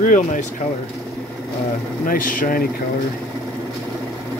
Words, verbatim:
Real nice color. Uh, nice shiny color.